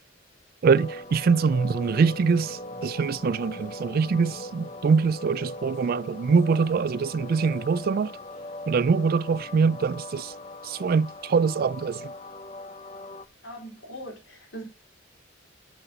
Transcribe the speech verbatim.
Weil ich finde so ein, so ein richtiges, das vermisst man schon für mich, so ein richtiges dunkles deutsches Brot, wo man einfach nur Butter drauf, also das ein bisschen in den Toaster macht und dann nur Butter drauf schmiert, dann ist das so ein tolles Abendessen. Abendbrot. Das